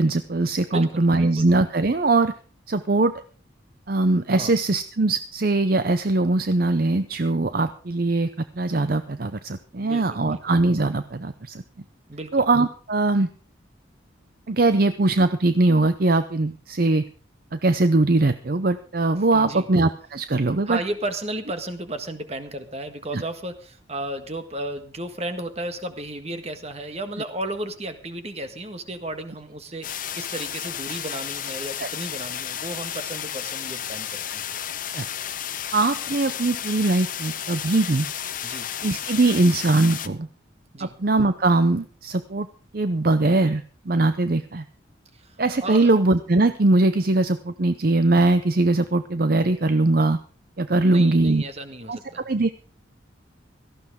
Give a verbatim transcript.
Principal से बिल्कुल, compromise बिल्कुल। ना करें और सपोर्ट अम, हाँ, ऐसे सिस्टम्स से या ऐसे लोगों से ना लें जो आपके लिए खतरा ज़्यादा पैदा कर सकते हैं बिल्कुल, और बिल्कुल, हानि ज़्यादा पैदा कर सकते हैं। तो बिल्कुल। आप अ ख़ैर ये पूछना तो ठीक नहीं होगा कि आप इनसे अ, कैसे दूरी रहते हो बट अ, वो आप जी। अपने आप मैनेज कर लोगे हाँ, बट ये personally person to person depend करता है बिकॉज़ ऑफ़ अ, जो प जो फ्रेंड होता है उसका बिहेवियर कैसा है या मतलब ऑल ओवर उसकी एक्टिविटी कैसी है, उसके अकॉर्डिंग हम उससे किस तरीके से दूरी बनानी है या कितनी बनानी है, वो हम पर्सन टू पर्सन ये डिपेंड करते हैं। आपने अपनी पूरी लाइफ में कभी भी जी, किसी भी इंसान को जी। अपना मकाम सपोर्ट के बगैर बनाते देखा है? ऐसे अ, कई लोग बोलते हैं ना कि मुझे किसी का सपोर्ट नहीं चाहिए, मैं किसी के सपोर्ट के बगैर ही कर लूँगा या कर नहीं, लूँगी। नहीं ऐसा नहीं हो ऐसे सकता। कभी देख